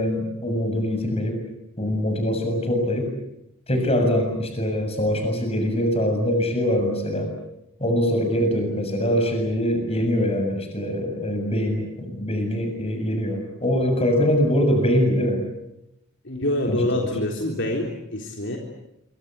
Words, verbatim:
o modunu yitirmeyip, o motivasyonu toplayıp tekrardan işte savaşması gerekir tarzında bir şey var mesela. Ondan sonra geri dönüp mesela şeyi yeniyor yani işte e, Bane, Bane'i e, yeniyor. O karakterin adı bu arada Bane değil mi? Yo, yo, doğru Yanlış hatırlamıyorsam. hatırlıyorsun. Bane ismi.